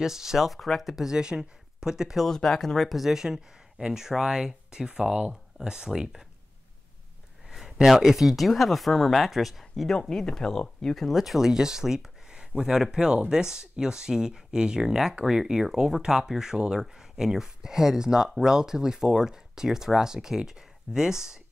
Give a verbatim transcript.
Just self-correct the position, put the pillows back in the right position, and try to fall asleep. Now, if you do have a firmer mattress, you don't need the pillow. You can literally just sleep without a pillow. This, you'll see, is your neck or your ear over top of your shoulder, and your head is not relatively forward to your thoracic cage. This